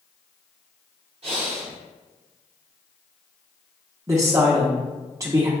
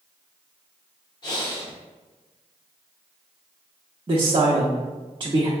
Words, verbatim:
This item to be